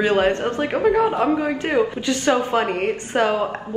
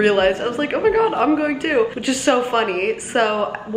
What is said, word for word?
realized, I was like, oh my god, I'm going too, which is so funny. So